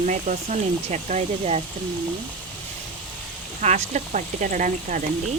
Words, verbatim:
అమ్మాయి కోసం నేను చెక్క అయితే చేస్తున్నాను. హాస్టల్కి పట్టుకెళ్ళడానికి కాదండి,